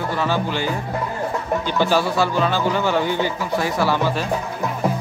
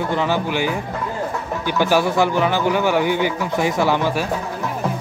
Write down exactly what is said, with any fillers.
पुराना पुल है ये ये पचासों साल पुराना पुल है, पर अभी भी एकदम सही सलामत है।